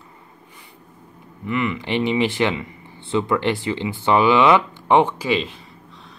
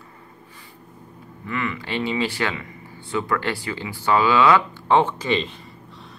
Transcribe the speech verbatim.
Hmm, animation Super S U installed. Okay.